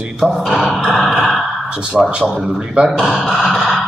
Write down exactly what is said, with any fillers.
deeper, just like chopping the rebate.